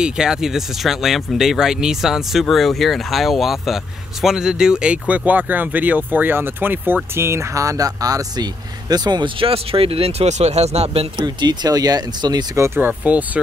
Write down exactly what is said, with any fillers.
Hey Kathy, this is Trent Lamb from Dave Wright Nissan Subaru here in Hiawatha. Just wanted to do a quick walk around video for you on the twenty fourteen Honda Odyssey. This one was just traded into us, so it has not been through detail yet and still needs to go through our full service